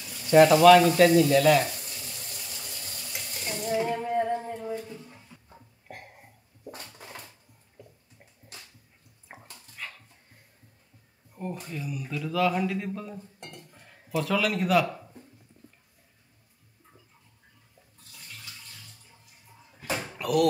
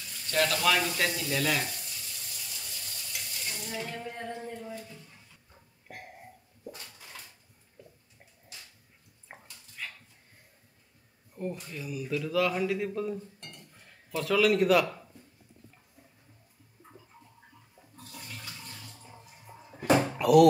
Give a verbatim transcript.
ചേട്ടൻ വാങ്ങിത്തന്നില്ല അല്ലേ? ഓ എന്തൊരു ദാഹണ്ടി ഇപ്പം. കുറച്ച് വെള്ളം എനിക്കിതാ. ഓ